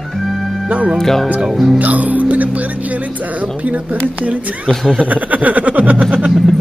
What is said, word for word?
Not wrong. Go. Let's go. Go. Peanut butter jelly time. Peanut butter jelly time.